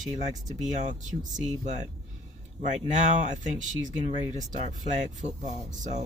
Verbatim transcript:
She likes to be all cutesy, but right now I think she's getting ready to start flag football. So